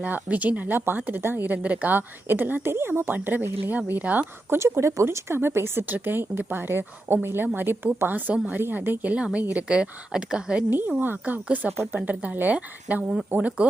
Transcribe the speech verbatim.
விஜய் நல்லா பார்த்துட்டு தான் இருந்திருக்கா. இதெல்லாம் தெரியாமல் பண்ணுற வேலையா வீரா? கொஞ்சம் கூட புரிஞ்சிக்காமல் பேசிகிட்டு இருக்கேன். இங்கே பாரு, உன் மேலே மதிப்பு, பாசம், மரியாதை எல்லாமே இருக்குது. அதுக்காக நீ உன் அக்காவுக்கு சப்போர்ட் பண்ணுறதால நான் உனக்கு